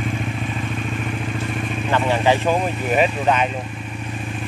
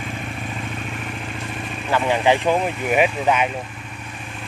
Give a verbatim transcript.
năm ngàn cây số mới vừa hết rô đai luôn.